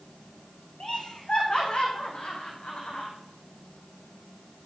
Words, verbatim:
(no speech)